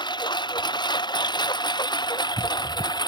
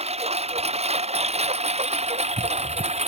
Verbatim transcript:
(no speech)